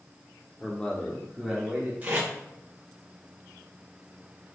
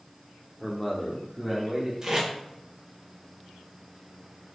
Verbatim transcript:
her mother, who had waited for her.